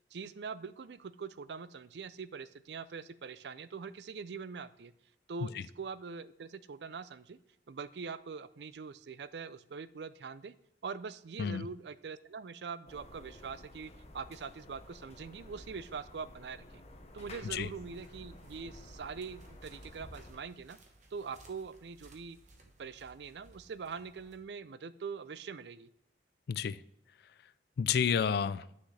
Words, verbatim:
जी, इसमें आप बिल्कुल भी खुद को छोटा मत समझिए, ऐसी परिस्थितियाँ फिर ऐसी परेशानियाँ तो हर किसी के जीवन में आती है। तो जी। इसको आप एक तरह से छोटा ना समझें, बल्कि आप अपनी जो सेहत है, उस पर भी पूरा ध्यान दें और बस ये हुँ। ज़रूर एक तरह से ना हमेशा आप जो आपका विश्वास है कि आपके साथी इस बात को समझेंगी, उसी विश्वास को आप बनाए रखें। तो मुझे ज़रूर जी। उम्मीद है कि ये सारी तरीके अगर आप आज़माएँगे ना, तो आपको अपनी जो भी परेशानी है ना, उससे बाहर निकलने में मदद तो अवश्य मिलेगी। जी। जी अ